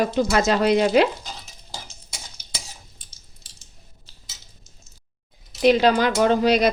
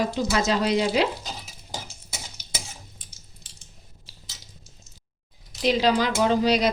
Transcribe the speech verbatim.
একটু ভাজা হয়ে যাবে। তেলটা আমার গরম হয়ে গেছে।